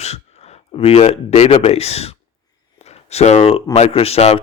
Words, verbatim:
via database. So Microsoft